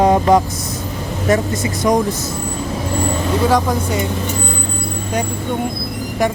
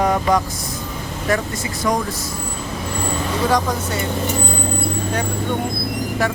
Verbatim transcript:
uh, box thirty-six holes. Hindi ko napansin thirty-two